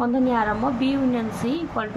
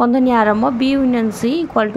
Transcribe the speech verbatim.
పొందునియారము b union c equal to